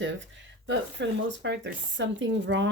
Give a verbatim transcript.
but for the most part, there's something wrong.